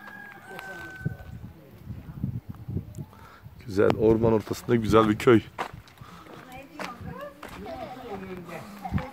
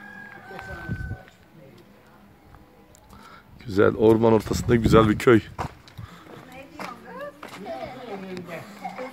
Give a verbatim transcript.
Güzel, orman ortasında güzel bir köy.